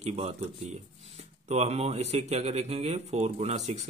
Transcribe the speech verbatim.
की बात होती है। तो हम इसे क्या करेंगे, फोर गुना सिक्स